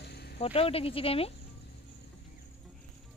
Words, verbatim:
Photo उठे खिचिदेमी।